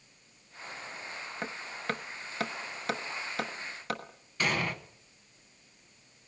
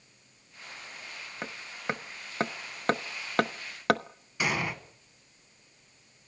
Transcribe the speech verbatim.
(no speech)